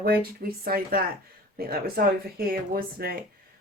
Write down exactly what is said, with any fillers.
Where did we say that? I think that was over here, wasn't it?